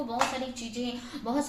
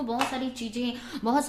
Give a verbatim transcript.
बहुत सारी चीजें, बहुत